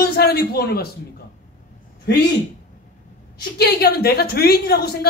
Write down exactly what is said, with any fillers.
어떤 사람이 구원을 받습니까? 죄인. 쉽게 얘기하면 내가 죄인이라고 생각